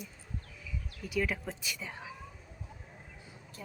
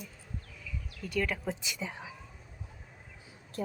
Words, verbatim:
ভিডিওটা করছি দেখো।